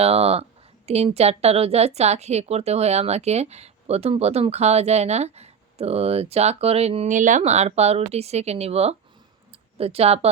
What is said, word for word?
তিন চারটা রোজা চা খেয়ে করতে হয় আমাকে, প্রথম প্রথম খাওয়া যায় না। তো চা করে নিলাম আর পাউরুটি সেঁকে নিব। তো চা